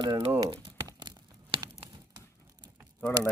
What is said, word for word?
చూడండి